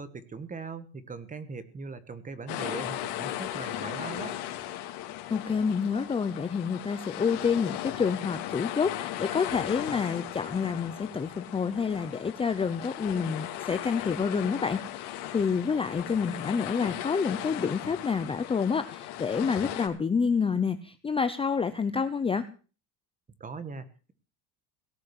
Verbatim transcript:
Tuyệt chủng cao thì cần can thiệp như là trồng cây bản địa hoặc là các loại nhỏ đó. OK, mình nhớ rồi. Vậy thì người ta sẽ ưu tiên những cái trường hợp chủ chốt để có thể mà chọn là mình sẽ tự phục hồi hay là để cho rừng có mình sẽ can thiệp vào rừng đó bạn. Thì với lại cho mình hỏi nữa là có những cái biện pháp nào bảo tồn á, để mà lúc đầu bị nghi ngờ nè, nhưng mà sau lại thành công không vậy? Có nha.